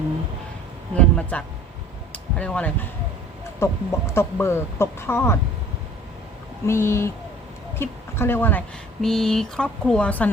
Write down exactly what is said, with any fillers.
เงินมาจากเขาเรียกว่าอะไรตกตกเบิกตกทอดมีที่เขาเรียกว่าอะไรมีครอบครัวส